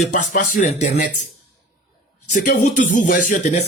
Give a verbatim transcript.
ne passe pas sur Internet. Ce que vous tous vous voyez sur Internet,